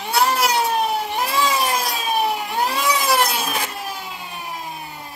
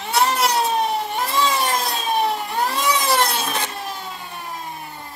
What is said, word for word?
(no speech)